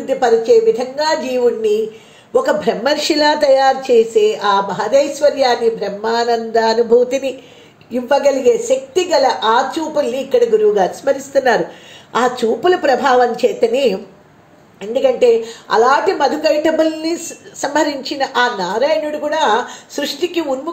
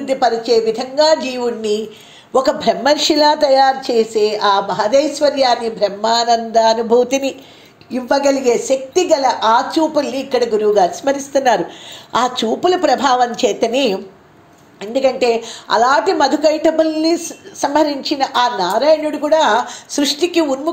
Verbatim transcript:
పరిచే విధంగా జీవుణ్ణి ఒక బ్రహ్మర్షిలా తయారు చేసే ఆ మహదైశ్వర్యాన్ని, బ్రహ్మానందానుభూతిని ఇవ్వగలిగే శక్తి గల ఆ చూపుల్ని ఇక్కడ గురువుగారు స్మరిస్తున్నారు. ఆ చూపుల ప్రభావం చేతనే, ఎందుకంటే అలాంటి మధుకైటబుల్ని సంహరించిన ఆ నారాయణుడు కూడా సృష్టికి ఉన్ముఖ